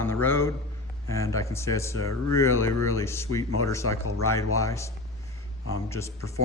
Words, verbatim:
on the road, and I can say it's a really, really sweet motorcycle ride-wise. Um, just perform